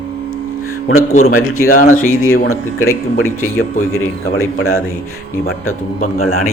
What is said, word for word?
உனக்கு ஒரு மகிழ்ச்சியான செய்தியை உனக்கு கிடைக்கும்படி செய்யப் போகிறேன். கவலைப்படாதே. நீ பட்ட துன்பங்கள் அனை